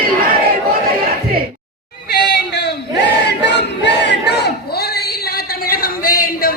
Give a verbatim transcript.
வேண்டும் வேண்டும் வேண்டும் போதையில்லா தமிழகம் வேண்டும்.